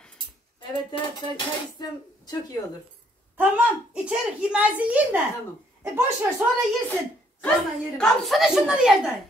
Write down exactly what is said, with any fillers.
Evet evet ben çay istem çok iyi olur. Tamam içerik yemezi yiyin de. Tamam. E boş ver sonra yersin. Kız kaldırsana şunları yerden.